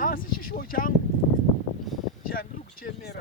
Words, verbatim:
hasi shisho cyangwa cyane uri gukemera